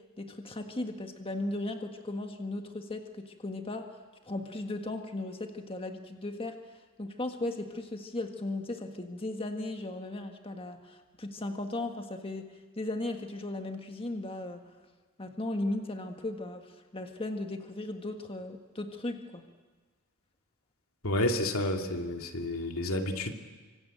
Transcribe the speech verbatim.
des trucs rapides parce que bah, mine de rien, quand tu commences une autre recette que tu connais pas, tu prends plus de temps qu'une recette que tu as l'habitude de faire. Donc je pense ouais, c'est plus aussi, elles sont, tu sais, ça fait des années, genre ma mère, je sais pas, elle a plus de cinquante ans, enfin ça fait des années, elle fait toujours la même cuisine, bah euh, maintenant limite elle a un peu bah, la flemme de découvrir d'autres euh, d'autres trucs quoi. Ouais, c'est ça, c'est c'est les habitudes